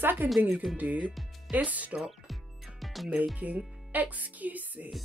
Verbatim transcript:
Second thing you can do is stop making excuses.